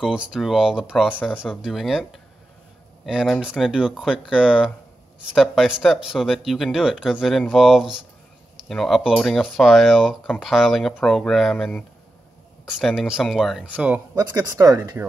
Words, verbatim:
goes through all the process of doing it. And I'm just going to do a quick uh, step-by-step so that you can do it, because it involves, you know, uploading a file, compiling a program, and extending some wiring. So let's get started here.